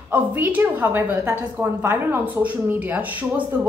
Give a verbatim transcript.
A video, however, that has gone viral on social media shows the